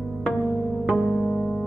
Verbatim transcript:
(no speech)